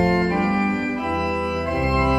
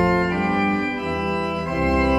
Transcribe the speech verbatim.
(no speech)